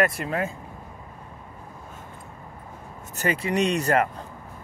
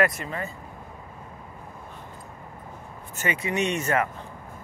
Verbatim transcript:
That's it, man. Take your knees out.